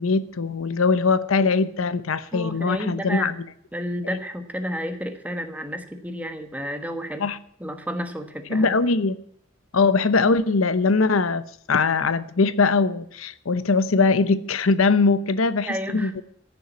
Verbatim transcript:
بيت والجو اللي هو بتاع العيد ده أنتِ عارفاه آه، في إن هو إحنا العيد ده نتجمّع بقى قبل العيد. الدبح وكده هيفرق فعلًا مع الناس كتير يعني، يبقى جو حلو، صح. الأطفال نفسه باحب بتحبها. أوي آه، باحب أوي ال اللمّة ف على الدبيح بقى و وترصي بقى إيدِك دم وكده، باحس أيوه. إن